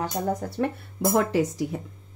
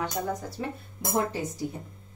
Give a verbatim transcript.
माशाल्लाह सच में बहुत टेस्टी है।